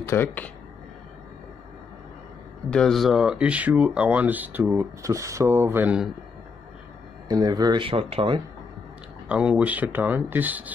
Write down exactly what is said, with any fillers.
Tech. There's an issue I want to to solve in in a very short time. I won't waste your time. This